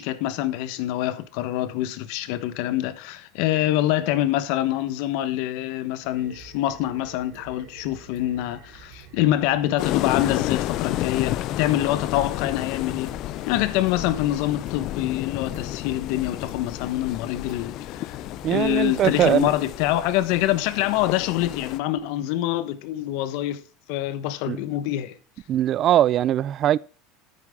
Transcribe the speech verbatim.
الشركات مثلا بحيث ان هو ياخد قرارات ويصرف في الشركات والكلام ده. آه والله تعمل مثلا انظمه مثلا مصنع مثلا تحاول تشوف ان المبيعات بتاعته تبقى عامله ازاي الفتره الجايه، تعمل اللي هو تتوقع ان هيعمل ايه. يعني كنت تعمل مثلا في النظام الطبي اللي هو تسهيل الدنيا وتاخد مثلا من المريض يعني التاريخ المرضي بتاعه وحاجات زي كده. بشكل عام هو ده شغلتي، يعني بعمل انظمه بتقوم بوظائف البشر اللي بيقوموا بيها. اه يعني حضرتك